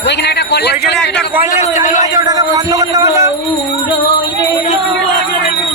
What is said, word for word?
ওইখানে একটা কলেজ ওইখানে একটা কলেজ চালু আছে, ওটাকে বন্ধ করতে বলো।